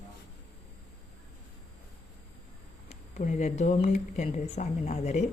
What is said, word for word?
புனித டொமினிக் என்ற சாமிநாதரை